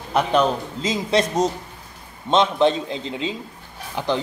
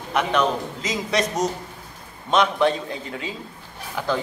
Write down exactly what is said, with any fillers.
atau link Facebook Mah Bayu Engineering atau